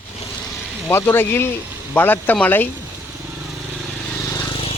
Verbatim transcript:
மதுரையில் பலத்த மழை.